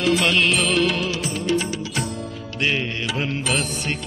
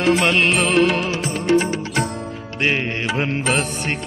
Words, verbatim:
ദേവൻ വസി